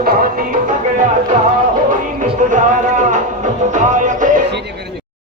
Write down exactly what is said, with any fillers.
सगळ्याचा होई निष्ठारा